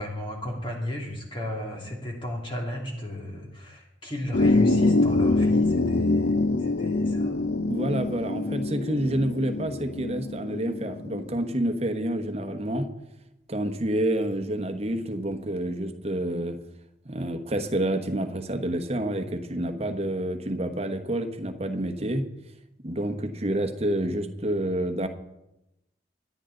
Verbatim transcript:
Ils m'ont accompagné jusqu'à cet étant challenge de qu'ils réussissent dans leur vie. C'était c'était ça. Voilà, voilà. En fait, ce que je ne voulais pas, c'est qu'ils restent à ne rien faire. Donc, quand tu ne fais rien, généralement, quand tu es un jeune adulte, donc euh, juste euh, euh, presque relativement après adolescent, hein, et que tu n'as pas de, tu ne vas pas à l'école, tu n'as pas de métier, donc tu restes juste euh, dans